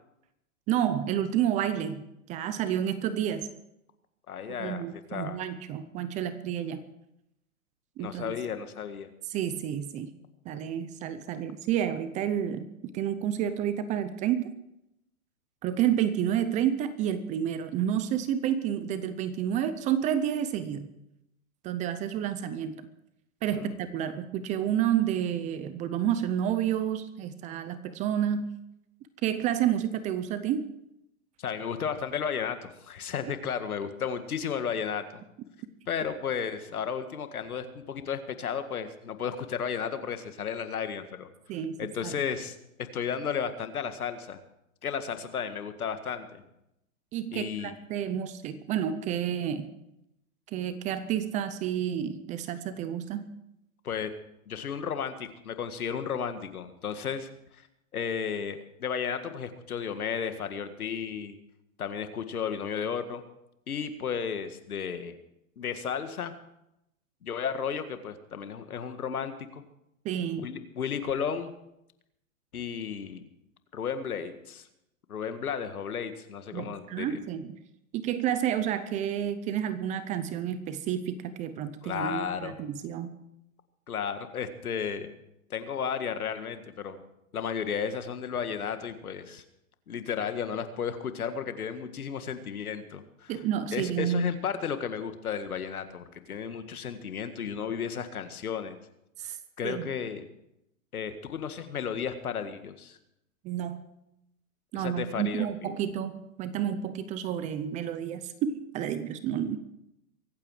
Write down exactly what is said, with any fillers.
No, el último baile. Ya salió en estos días. Ah, ya, sí Con, con está. Juancho, Juancho de la Espriella. No sabía, Entonces, no sabía. sí, sí, sí. Sale, sale, sale. Sí, ahorita él tiene un concierto ahorita para el treinta. Creo que es el veintinueve, treinta y el primero. No sé si el veinte desde el veintinueve, son tres días de seguido, donde va a ser su lanzamiento. Pero Mm. espectacular. Escuché una donde volvamos a ser novios, ahí están las personas. ¿Qué clase de música te gusta a ti? O sea, a mí me gusta bastante el vallenato. Esa es de claro, me gusta muchísimo el vallenato. Pero pues ahora último que ando des- un poquito despechado, pues no puedo escuchar vallenato porque se salen las lágrimas, pero Sí, se sabe. entonces estoy dándole bastante a la salsa, que la salsa también me gusta bastante. ¿Y qué clase Y de música? Bueno, ¿qué, qué, qué artista así de salsa te gusta? pues yo soy un romántico, me considero un romántico. Entonces, eh, de vallenato pues escucho Diomedes, Fari Ortiz, también escucho El Binomio de Oro. Y pues de, de salsa, yo voy a Arroyo, que pues también es un, es un romántico. Sí. Willy, Willy Colón y Rubén Blades. Rubén Blades o Blades, no sé cómo Ah, decir. sí. ¿Y qué clase, o sea, qué, tienes alguna canción específica que de pronto te llame mucho la Claro, atención? claro. Este, tengo varias realmente, pero la mayoría de esas son del vallenato y pues literal ya no las puedo escuchar porque tienen muchísimo sentimiento. Eh, No, sí, Es, eso es en parte lo que me gusta del vallenato, porque tiene mucho sentimiento y uno vive esas canciones. Creo sí. que eh, tú conoces Melodías para Dios. No, no, Esa es de no. Farid Cuéntame un Ortiz. poquito, cuéntame un poquito sobre melodías para ellos. No, no.